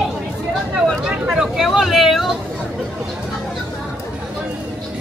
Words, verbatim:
Quisieron devolver, pero qué voleo.